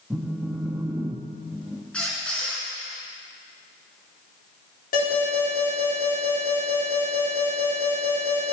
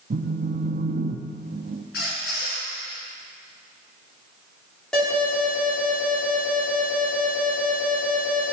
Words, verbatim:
(no speech)